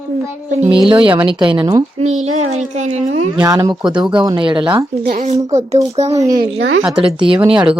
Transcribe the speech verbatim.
మీలో ఎవనికైనను మీలో ఎవనికైనను జ్ఞానము కొదువుగా ఉన్న ఎడల జ్ఞానము కొదువుగా ఉన్న ఎడల అతడు దేవుని అడుగు